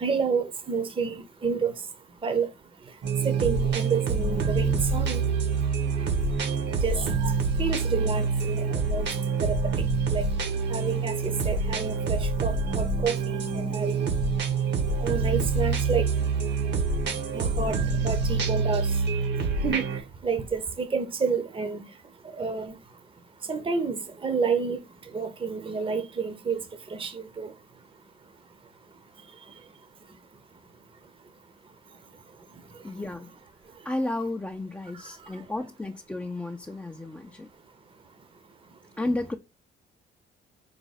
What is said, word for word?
I love mostly indoors while sitting and listening the rain sound just feels relaxing and almost therapeutic. Like having, as you said, having a fresh cup of coffee and having uh, nice snacks like uh, hot bhaji bondas. Like just we can chill and uh, sometimes a light walking in a light rain feels refreshing too. Yeah, I love rain rice and hot snacks during monsoon, as you mentioned. And the cl-